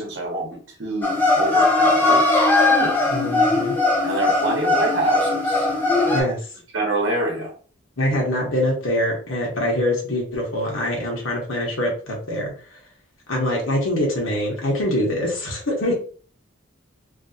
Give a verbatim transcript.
So I won't be too overcrowded. And there are plenty of lighthouses Yes. in the general area. I have not been up there, and, but I hear it's beautiful. I am trying to plan a trip up there. I'm like, I can get to Maine. I can do this.